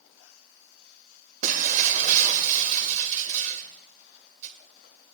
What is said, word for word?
(no speech)